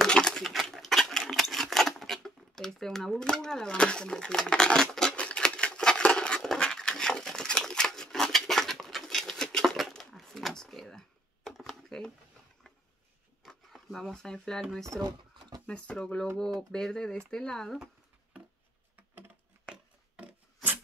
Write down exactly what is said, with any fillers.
Sí. Esta es una burbuja, la vamos a convertir en pasta. Así nos queda. ¿Okay? Vamos a inflar nuestro, nuestro globo verde de este lado.